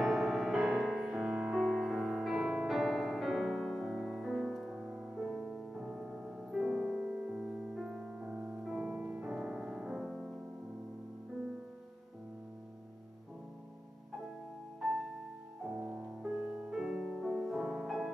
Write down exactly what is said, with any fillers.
(no speech)